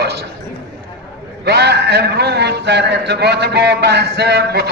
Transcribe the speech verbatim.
و امروز در ارتباط با بحث